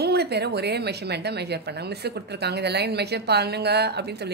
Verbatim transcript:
மூணு பேரை ஒரே மெஷர்மெண்ட்டை மெஷர் பண்ணாங்க. மிஸ் கொடுத்துருக்காங்க, இந்த லைன் மெஷர் பண்ணுங்க அப்படின்னு சொல்லி